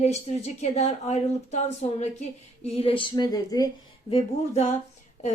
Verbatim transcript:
İyileştirici keder ayrılıktan sonraki iyileşme dedi ve burada